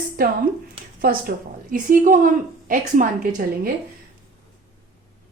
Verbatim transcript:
term first of all इसी को हम x मान के चलेंगे,